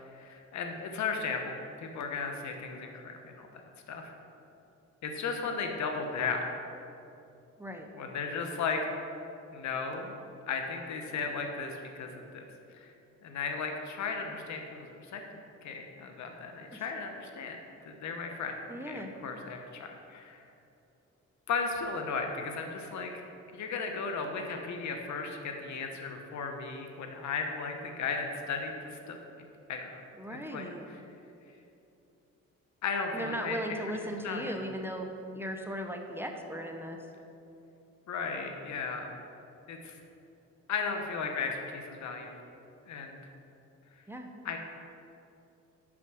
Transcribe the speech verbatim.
And it's understandable. People are gonna say things incorrectly and all that stuff. It's just when they double down. Right. When they're just like, no, I think they say it like this because of this. And I like try to understand people's perspective, okay, about that. I try to understand. They're my friend. Okay, yeah. Of course I have to try. But I'm still annoyed because I'm just like, you're gonna go to Wikipedia first to get the answer before me when I'm like the guy that studied this stuff. I don't know. Right. Like, I don't. They're not willing to listen to you, even though you're sort of like the expert in this. Right. Yeah. It's. I don't feel like my expertise is valued, and yeah. I.